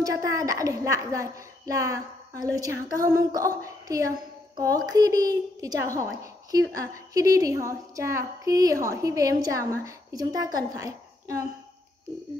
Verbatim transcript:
cha ta đã để lại rồi là à, lời chào cao hơn Mông Cổ. Thì à, có khi đi thì chào hỏi, khi à, khi đi thì họ chào, khi đi thì hỏi, khi về em chào mà. Thì chúng ta cần phải à,